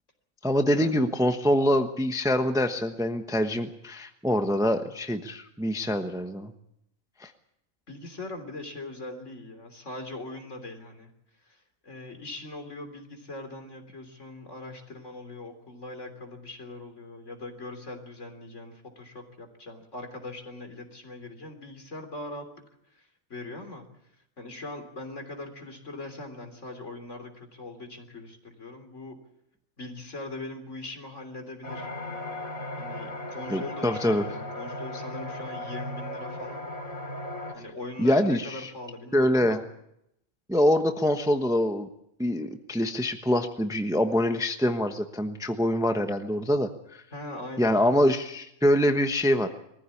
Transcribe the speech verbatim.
Ama dediğim gibi konsolla bilgisayar mı dersen benim tercihim orada da şeydir. Bilgisayardır her zaman. Bilgisayarın bir de şey özelliği ya. Sadece oyunla değil hani. E, işin oluyor, bilgisayardan yapıyorsun, araştırman oluyor, okulla alakalı bir şeyler oluyor ya da görsel düzenleyeceksin, Photoshop yapacaksın, arkadaşlarına iletişime gireceksin. Bilgisayar daha rahatlık veriyor ama hani şu an ben ne kadar külüstür desem de hani sadece oyunlarda kötü olduğu için külüstür diyorum. Bu bilgisayar da benim bu işimi halledebilir. Hani konsolu da Tabii öyle tabii. yani. Konsol sanırım şu an yirmi bin lira falan. Hani oyunların Yani ne kadar pahalı bilmiyorum da. şöyle, ya orada konsolda da o bir PlayStation Plus diye bir abonelik sistemi var zaten. Birçok oyun var herhalde orada da. He, aynen Yani aynen. ama şöyle bir şey var.